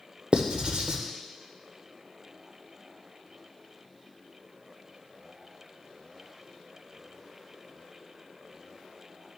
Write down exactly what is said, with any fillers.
(no speech)